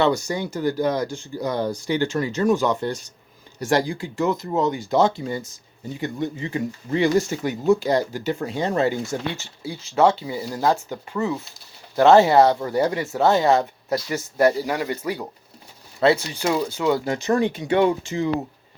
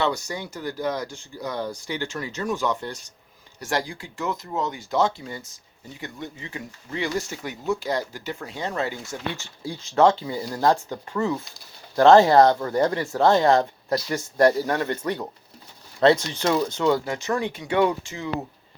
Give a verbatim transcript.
I was saying to the uh, district, uh, state attorney general's office is that you could go through all these documents and you could you can realistically look at the different handwritings of each each document, and then that's the proof that I have, or the evidence that I have, that this that none of it's legal, right? So so so an attorney can go to